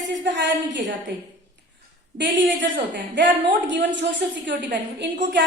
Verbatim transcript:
Basis पे higher नहीं किए जाते, डेली वेजर्स होते हैं, they are not given social security benefit. इनको क्या